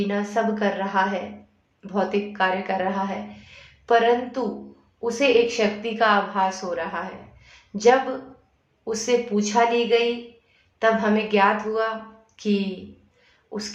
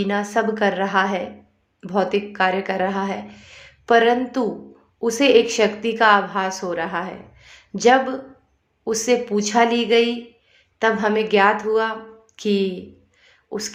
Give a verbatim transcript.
बिना सब कर रहा है, भौतिक कार्य कर रहा है, परंतु उसे एक शक्ति का आभास हो रहा है। जब उससे पूछा ली गई तब हमें ज्ञात हुआ कि